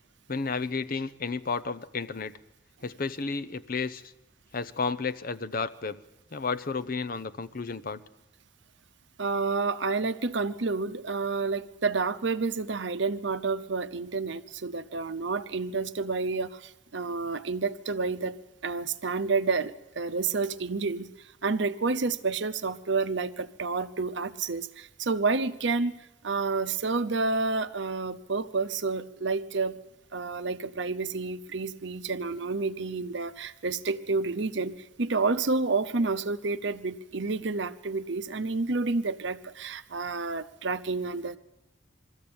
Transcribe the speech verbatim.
when navigating any part of the internet, especially a place as complex as the dark web. Yeah, what's your opinion on the conclusion part? Uh, I like to conclude, uh, like the dark web is the hidden part of uh, internet, so that are not indexed by uh, uh, indexed by the uh, standard uh, research engines and requires a special software like a Tor to access. So while it can uh, serve the uh, purpose, so like uh, uh, like a privacy, free speech, and anonymity in the restrictive religion, it also often associated with illegal activities and including the track, uh, tracking and the